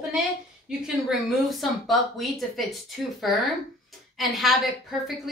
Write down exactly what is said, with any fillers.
open it, you can remove some buckwheat if it's too firm and have it perfectly